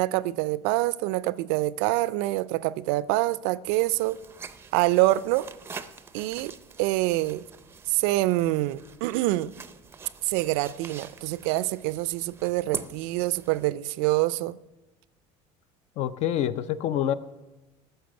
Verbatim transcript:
Una capita de pasta, una capita de carne, otra capita de pasta, queso, al horno y eh, se, se gratina. Entonces queda ese queso así súper derretido, súper delicioso. Ok, entonces como una